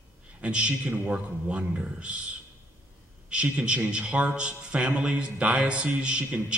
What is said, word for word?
And she can work wonders. She can change hearts, families, dioceses. She can